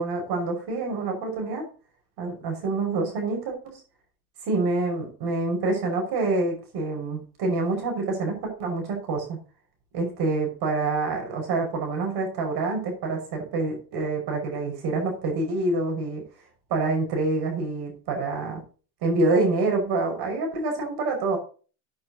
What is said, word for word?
Una, cuando fui en una oportunidad, ha- hace unos dos añitos, sí me, me impresionó que, que tenía muchas aplicaciones para muchas cosas. Este, para, o sea, por lo menos restaurantes, para hacer, pe- eh, para que le hicieras los pedidos y para entregas y para envío de dinero. pa- hay aplicación para todo.